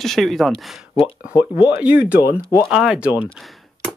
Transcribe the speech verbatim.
just show you what you done. What what what you done? What I done?